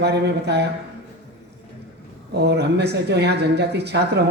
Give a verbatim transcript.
बारे में बताया और हम में से जो यहाँ जनजाति छात्र